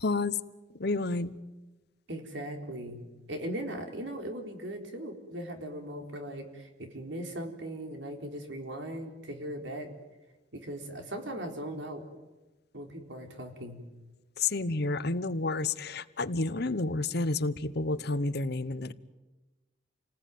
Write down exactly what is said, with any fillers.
Pause, rewind. Exactly. And, and then I, you know, it would be good too to have that remote for like if you miss something and now you can just rewind to hear it back. Because sometimes I zone out when people are talking. Same here. I'm the worst. Uh, you know what I'm the worst at is when people will tell me their name and then